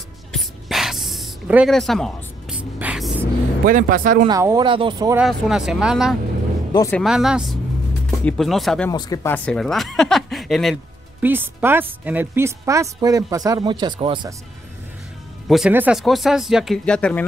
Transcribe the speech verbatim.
Pss, pss, regresamos. Pss, pss. Pueden pasar una hora, dos horas, una semana, dos semanas y pues no sabemos qué pase, ¿verdad? En el Pis Pass, en el Pis Pass pueden pasar muchas cosas. Pues en esas cosas ya que ya terminamos.